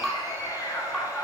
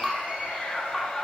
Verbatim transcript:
(no speech)